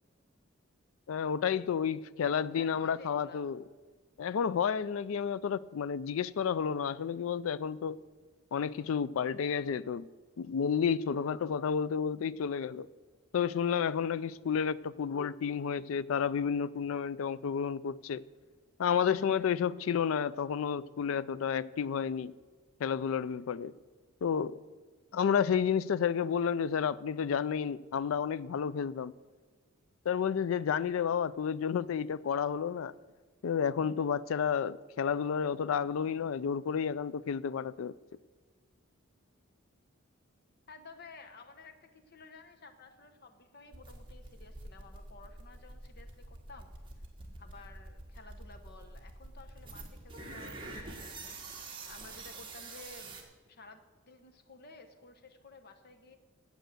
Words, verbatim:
হ্যাঁ, ওটাই তো, ওই খেলার দিন আমরা খাওয়াতো। এখন হয় নাকি আমি অতটা মানে জিজ্ঞেস করা হলো না, আসলে কি বলতো এখন তো অনেক কিছু পাল্টে গেছে তো। মেনলি এই ছোটখাটো কথা বলতে বলতেই চলে গেল। তবে শুনলাম এখন নাকি স্কুলের একটা ফুটবল টিম হয়েছে, তারা বিভিন্ন টুর্নামেন্টে অংশগ্রহণ করছে। আমাদের সময় তো এসব ছিল না, তখনও স্কুলে এতটা অ্যাক্টিভ হয়নি খেলাধুলার ব্যাপারে। তো আমরা সেই জিনিসটা স্যারকে বললাম যে স্যার আপনি তো জানেন আমরা অনেক ভালো খেলতাম। স্যার বলছে যে জানি রে বাবা, তোদের জন্য তো এইটা করা হলো না। তো এখন তো বাচ্চারা খেলাধুলায় অতটা আগ্রহী নয়, জোর করেই এখন তো খেলতে পাঠাতে হচ্ছে। হ্যাঁ, তবে আমাদের একটা কি ছিল জানিস, আমরা আসলে সব বিষয়েই মোটামুটি সিরিয়াস ছিলাম। আমরা পড়াশোনা যেমন সিরিয়াসলি করতাম, আবার খেলাধুলা বল, এখন তো আসলে মাঠে খেলতে যাওয়ার সুযোগ নেই। আমরা যেটা করতাম যে সারাদিন স্কুলে, স্কুল শেষ করে বাসায় গিয়ে